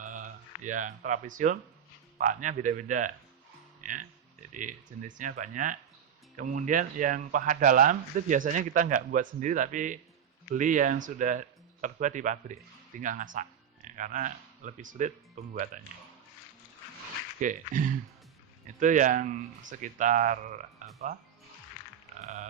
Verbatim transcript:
Uh, yang trapesium pahatnya beda-beda, ya. Jadi jenisnya banyak. Kemudian yang pahat dalam itu biasanya kita nggak buat sendiri, tapi beli yang sudah terbuat di pabrik, tinggal ngasak, ya, karena lebih sulit pembuatannya. Oke, itu yang sekitar apa